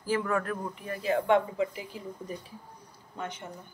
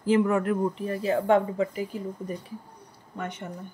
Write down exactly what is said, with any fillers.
ये एम्ब्रॉयडरी बूटी है। कि अब आप दुपट्टे की लुक देखें माशाल्लाह।